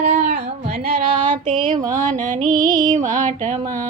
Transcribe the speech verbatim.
વનરાતે વનની વાટમાં